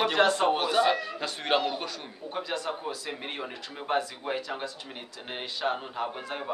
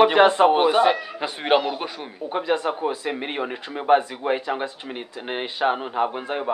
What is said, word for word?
byasa kose nasubira mu rugo shumi uko byasa kose miliyoni icumi baziguye cyangwa se cumi n'eshanu ntabwo nzayo